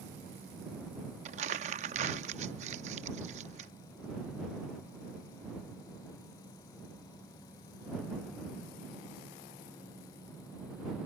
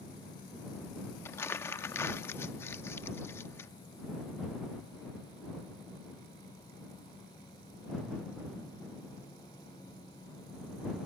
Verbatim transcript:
(no speech)